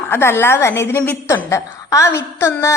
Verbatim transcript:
അതല്ലാതെ തന്നെ ഇതിന് വിത്തുണ്ട്. ആ വിത്തൊന്ന്